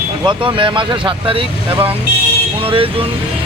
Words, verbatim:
গত মে মাসের সাত তারিখ এবং পনেরোই জুন